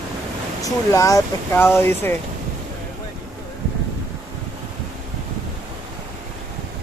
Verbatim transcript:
Chulada de pescado, dice.